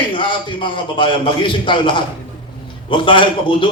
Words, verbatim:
Ating mga kababayan, magising tayo lahat. Huwag dahil pabudo